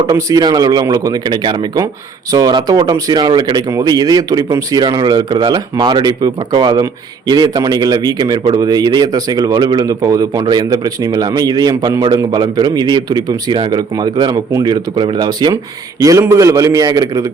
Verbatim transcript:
ஓட்டம் சீரான அளவில் உங்களுக்கு வந்து கிடைக்க ஆரம்பிக்கும். ஸோ ரத்த ஓட்டம் சீரான அளவில் கிடைக்கும் போது இதய துடிப்பும் சீரான அளவில் இருக்கிறதால மாரடைப்பு, பக்கவாதம், இதய தமனிகளில் வீக்கம் ஏற்படுவது, இதய தசைகள் வலுவிழுந்து போவது போன்ற எந்த பிரச்சனையும் இல்லாமல் இதயம் பன்மடங்கு பலம் பெறும், இதய துடிப்பும் சீராக இருக்கும். அதுக்கு தான் நம்ம பூண்டு எடுத்துக்கொள்ள வேண்டியது அவசியம். எலும்புகள் வலிமையாக இருக்கிறதுக்கு